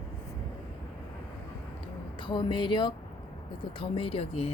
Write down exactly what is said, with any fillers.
더 매력, 이것도 더 매력이에요.